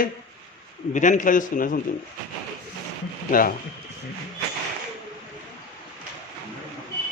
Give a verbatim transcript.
బిర్యానీ ఇట్లా చేసుకున్నా సొంతం